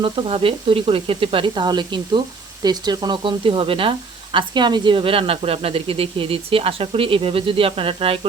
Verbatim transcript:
উন্নতভাবে তৈরি করে খেতে পারি তাহলে কিন্তু টেস্টের কোনো কমতি হবে না। আজকে আমি যেভাবে রান্না করে আপনাদেরকে দেখিয়ে দিচ্ছি, আশা করি এইভাবে যদি আপনারা ট্রাই